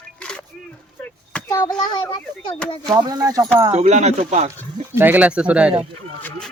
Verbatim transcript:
চবলা হয়ে গেছে চবলা চবলা না চপা চবলা না চপা সাইকেল আসছে সরে আয়